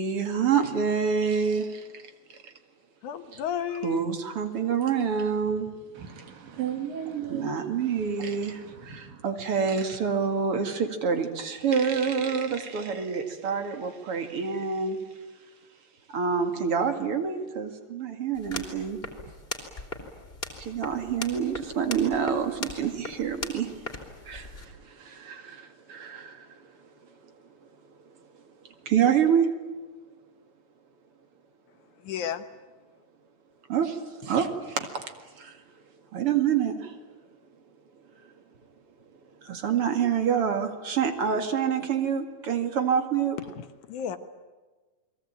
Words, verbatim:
Hump day. Hump day. Who's humping around? Not me. Okay, so it's six thirty-two. Let's go ahead and get started. We'll pray in. Um, can y'all hear me? Because I'm not hearing anything. Can y'all hear me? Just let me know if you can hear me. Can y'all hear me? Yeah. Oh, oh. Wait a minute. Cause I'm not hearing y'all. Shan- uh, Shannon, can you can you come off mute? Yeah.